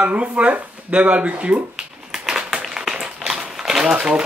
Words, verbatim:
Rufle de barbecue.